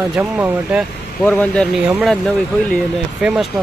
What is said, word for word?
જમવા માટે પોરબંદરની હમણાં જ નવી ખુલી અને ફેમસમાં